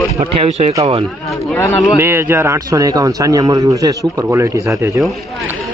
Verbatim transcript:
અઠ્યાવીસો એકાવન બે હજાર આઠસો ને એકાવન સાનિયા મરઘું છે, સુપર ક્વોલિટી સાથે છે।